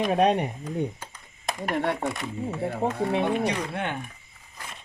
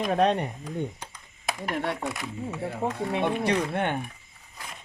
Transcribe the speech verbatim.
ก็ได้เนี่ยนี่ดิไม่ได้ได้ก็กินแต่พวกกินเมนูนี่จืดนะ